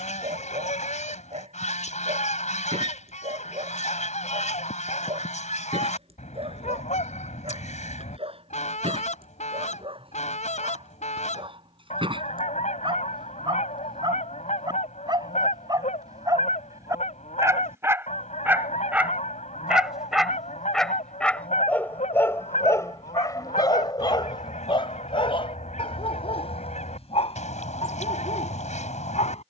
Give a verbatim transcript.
(no speech)